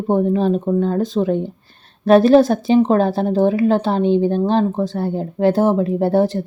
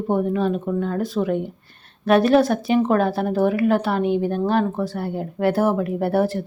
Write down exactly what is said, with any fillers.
పోదును అనుకున్నాడు సూరయ్య. గదిలో సత్యం కూడా తన ధోరణిలో తాను ఈ విధంగా అనుకోసాగాడు. వెధవబడి వెధవ చదువు